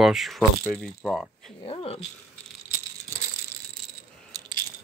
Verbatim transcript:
Wash for baby Brock. Yeah.